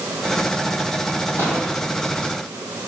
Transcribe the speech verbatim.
(no speech)